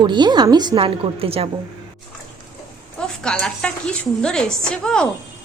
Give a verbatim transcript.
করিয়ে আমি স্নান করতে যাব। ওফ, কালারটা কি সুন্দর এসছে গো।